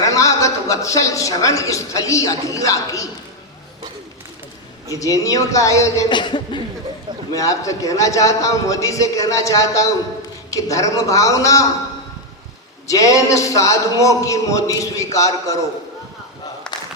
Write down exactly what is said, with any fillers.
શરણાગત વત્સલ શરણ સ્થલી અધીરા की ये जेनियों का आयोजन है। मैं आपसे कहना चाहता हूँ, मोदी से कहना चाहता हूँ कि धर्म भावना जैन साधुओं की मोदी स्वीकार करो।